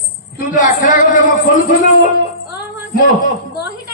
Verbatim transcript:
तू तो आखरा को जमा खोलुथु ना मो